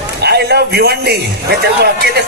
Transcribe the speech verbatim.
I love Bhiwandi मैं तेरे को अकेले